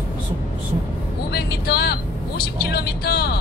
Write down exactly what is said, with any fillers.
오백 미터 앞 오십 킬로미터